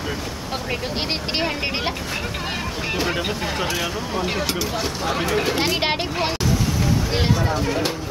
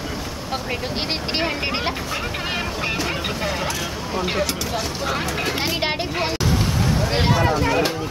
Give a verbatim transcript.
ఒక ప్లేట్ ఇది three hundred ఇలా దాని డాడీ ఫోన్